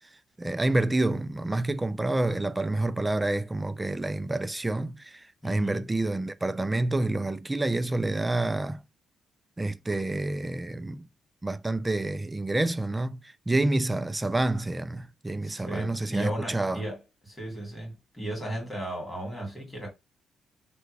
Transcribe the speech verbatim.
Eh, ha invertido, más que comprado, la pa- mejor palabra es como que la inversión, ha Ujú. invertido en departamentos y los alquila y eso le da este, bastante ingresos, ¿no? Jamie Sa- Saban se llama, Jamie Sí, Saban, no sé si y has aún, hay- y, escuchado. sí, sí, sí. Y esa gente a- aún así quiere